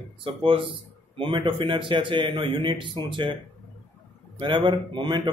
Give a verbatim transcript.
Suppose moment of inertia છે એનો unit શું છે, બરાબર. મોમેન્ટ